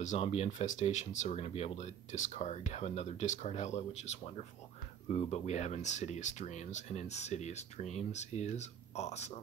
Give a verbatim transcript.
a zombie infestation, so we're going to be able to discard, have another discard outlet, which is wonderful. Ooh, but we have Insidious Dreams, and Insidious Dreams is awesome.